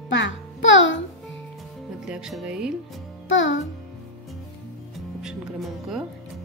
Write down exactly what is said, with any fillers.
पा प मधले अक्षर काय येईल प. ऑप्शन क्रमांक